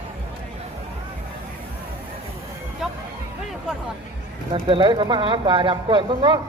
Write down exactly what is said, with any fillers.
จบไม่ได้กดหอดนั่นเป็นไรเขามาหากว่าดำกล้วยมึงเนาะ